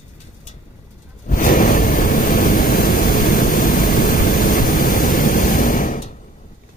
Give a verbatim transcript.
(no speech)